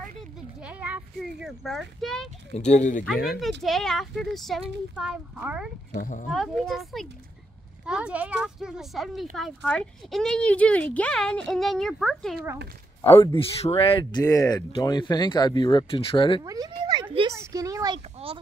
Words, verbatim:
started the day after your birthday. And did it again? I mean the day after the seventy-five hard. Uh-huh. That would be just like the day after the seventy-five hard. And then you do it again, and then your birthday run. I would be shredded, don't you think? I'd be ripped and shredded. Would you be like this skinny, like all the